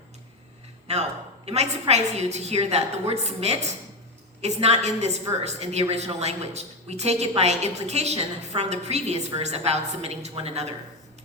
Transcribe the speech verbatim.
Now, it might surprise you to hear that the word submit is not in this verse in the original language. We take it by implication from the previous verse about submitting to one another.